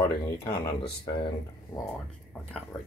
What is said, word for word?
I can't understand. Well, I can't read